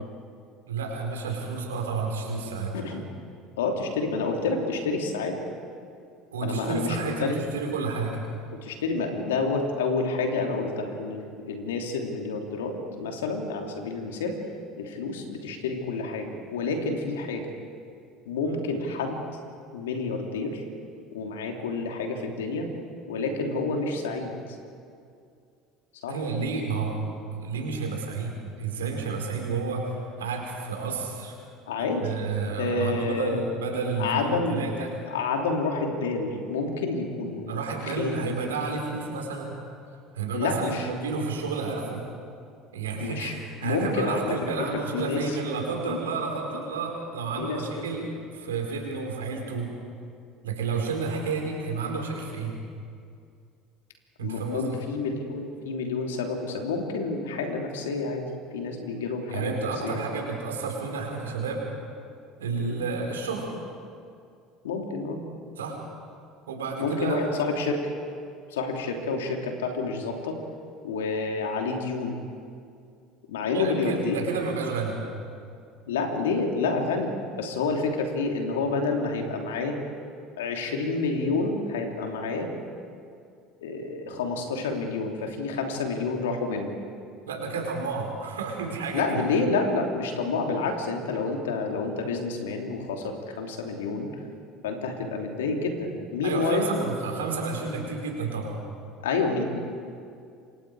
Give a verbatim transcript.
لا يا باشا، الفلوس اه طبعا تشتري الساعات. اه تشتري، ما انا قلت لك تشتري الساعات. انا ما وتشتري انا مش ساعتها مختلف. وتشتري كل حاجة. وتشتري ما دوت اول حاجه انا قلتها ان الناس المليارديرات مثلا على سبيل المثال الفلوس بتشتري كل حاجه، ولكن في حاجه، ممكن حد ملياردير ومعاه كل حاجه في الدنيا ولكن هو مش سعيد، ايوه، صح؟ ليه؟ ما هو ليه مش هيبقى سعيد؟ ازاي مش هيبقى سعيد وهو قاعد في قصر عادي. وعنده بدل آه بدل اتنين عدم تلاتة؟ عدم راحه بال ممكن يكون راحة بال هيبقى ده متخيل. عليه فلوس مثلا؟ هيبقى لا مثلا مش مديره في الشغل ألف. يعني مش هتبقى ممكن راحة على البال فكره عنده في شغال ناس. يمكن لا قدر الله لا قدر الله لو في عنده ناس مشاكل في في ابنه وفي عيلته. لكن لو شلنا الحكاية دي هيبقى عنده مشاكل في ايه؟ انت فاهم ممكن قصدي؟ في مليون في مليون سبب وسبب. ممكن حالة نفسية عادي، في ناس بيجي لهم يعني حالات انت اكتر نفسية. حاجة بتأثر فينا احنا كشباب ال- الشهرة. ممكن اه. صح؟ وبعد ممكن واحد كده صاحب شركة صاحب شركة والشركة بتاعته مش ظابطة وعليه ديون مع انه ممكن انت ملياردير. كده ما بقاش غني. لا ليه؟ لا غني، بس هو الفكرة في ايه؟ ان هو بدل ما هيبقى معاه عشرين مليون هيبقى معاه آه، خمستاشر مليون، ففي خمسة مليون راحوا منه. لا ده كده طماع. دي حاجة لا تانية. ليه؟ لا لا مش طماع، بالعكس. انت لو انت لو انت بيزنس مان وخسرت خمسة مليون فانت هتبقى متضايق جدا. مين ايوه، وايل. خمسة خمسة في عشرين ده كتير جدا طبعا. ايوه ليه؟